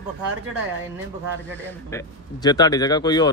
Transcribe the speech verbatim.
बुखार चढ़ाया इन्ने बुखार चढ़िया। जे तुहाडी जगह कोई